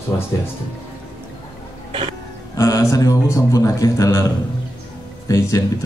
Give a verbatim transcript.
Swastiastu. Uh, Sani Wawu sampun akeh dalar kaijen